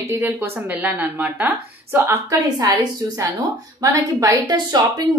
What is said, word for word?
Material కోసం వెళ్ళాను అనమాట. సో అక్కడ ఈ శారీస్ చూసాను. మనకి బయట షాపింగ్